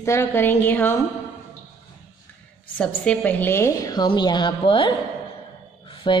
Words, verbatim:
इस तरह करेंगे हम। सबसे पहले हम यहाँ पर